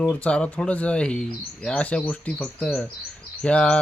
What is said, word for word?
चारा थोडंच आहे. या अशा गोष्टी फक्त ह्या